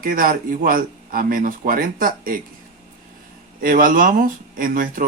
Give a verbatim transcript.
quedar igual a menos cuarenta equis. Evaluamos en nuestro